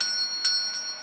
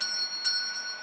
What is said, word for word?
(no speech)